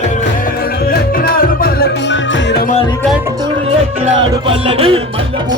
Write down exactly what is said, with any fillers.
ఎక్కినాడు పల్లకి వీరమణి కంఠుడు ఎక్కినాడు పల్లకి.